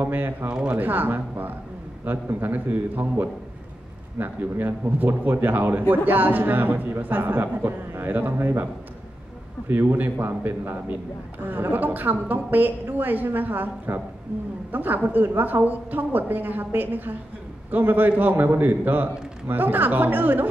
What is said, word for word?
พ่อแม่เขาอะไรมากกว่าแล้วสำคัญก็คือท่องบทหนักอยู่เหมือนกันบทโคตรยาวเลยบทยาวใช่ไหมบางทีภาษาแบบกฎหมายแล้วต้องให้แบบพริ้วในความเป็นรามินแล้วก็ต้องคำต้องเป๊ะด้วยใช่ไหมคะครับต้องถามคนอื่นว่าเขาท่องบทเป็นยังไงคะเป๊ะไหมคะก็ไม่ค่อยท่องนะคนอื่นก็มาต้องถามคนอื่น